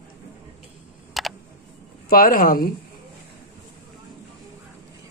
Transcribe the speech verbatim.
फरहम